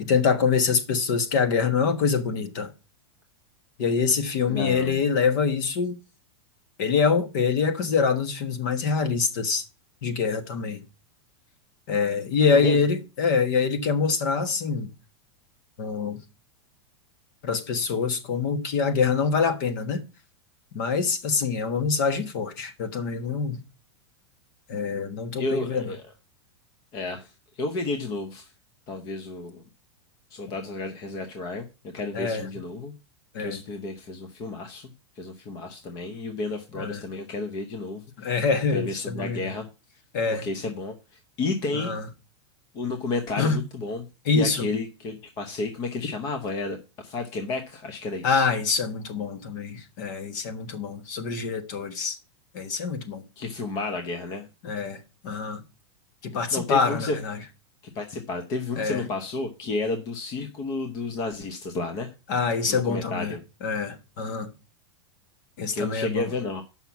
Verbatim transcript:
e tentar convencer as pessoas que a guerra não é uma coisa bonita. E aí esse filme, Não. ele leva isso, ele é, um, ele é considerado um dos filmes mais realistas de guerra também. É, e É aí mesmo? ele, é, e aí ele quer mostrar, assim, para as pessoas como que a guerra não vale a pena, né? Mas, assim, é uma mensagem forte. Eu também não, eu não tô bem Eu. vendo. É. Eu veria de novo. Talvez o Soldados Resgate Ryan. Eu quero ver esse filme É, de novo. Que o é, Spielberg fez um filmaço. Fez um filmaço também. E o Band of Brothers é, também eu quero ver de novo. Pra é, ver isso é sobre a bem, guerra. é, Porque isso é bom. E tem ah, um documentário muito bom. Que é isso. aquele que eu te passei. Como é que ele chamava? Era A Five Came Back? Acho que era isso. Ah, isso é muito bom também. É, isso é muito bom. Sobre os diretores. É, isso é muito bom. Que filmaram a guerra, né? É, aham. Que Não, teve um participaram, que na você. verdade. Que participaram. Teve um que você me É. passou que era do círculo dos nazistas lá, né? Ah, O isso é bom também. documentário. É, aham. Esse Que eu não também é cheguei a bom. ver, não.